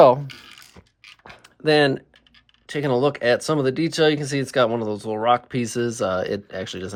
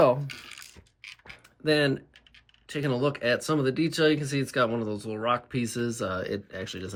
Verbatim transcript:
So then taking a look at some of the detail, you can see it's got one of those little rock pieces. Uh, it actually doesn't